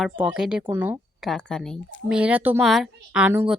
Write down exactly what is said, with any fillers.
আর পকেটে কোনো টাকা নেই। মেয়েরা তোমার আনুগত্য